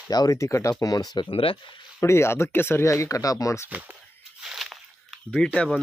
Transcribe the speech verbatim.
ಯಾವ ರೀತಿ ಕಟಾಪ್ ಮಾಡಿಸ್ಬೇಕಂದ್ರೆ ನೋಡಿ, ಅದಕ್ಕೆ ಸರಿಯಾಗಿ ಕಟಾಪ್ ಮಾಡಿಸ್ಬೇಕು. ಬೀಟೆ ಬಂದು